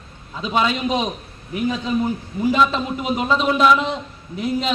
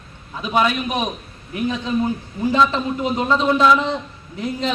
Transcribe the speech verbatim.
അത് പറയുമ്പോൾ നിങ്ങൾക്ക് മുണ്ടാട്ടം മുട്ടുവെന്നുള്ളത് കൊണ്ടാണ് നിങ്ങൾ